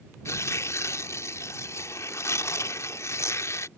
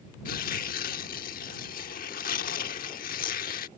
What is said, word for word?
(no speech)